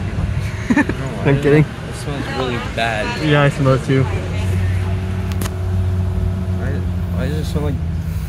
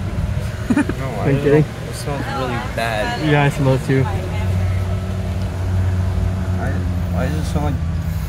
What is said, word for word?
No, I'm kidding. It smells really bad. Yeah, I smell it too. I, I just smell like